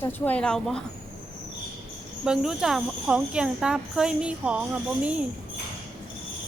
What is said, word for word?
จะช่วยเราบ่เบิ่งดูจ้าของเกี่ยงตาเคยมีของอ่ะบ่มี